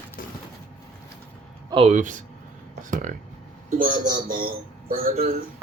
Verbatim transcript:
Oh, oops. Sorry. Blah, blah, blah.